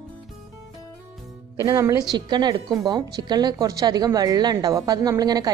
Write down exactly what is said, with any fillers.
പിന്നെ നമ്മൾ ചിക്കൻ എടുക്കുമ്പോൾ ചിക്കനിൽ കുറച്ചധികം വെള്ളം ഉണ്ടാവും. അപ്പോൾ അത് നമ്മളിങ്ങനെ